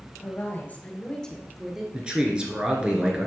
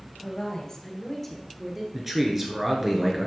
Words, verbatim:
Arise, anointed, for the The trees were oddly like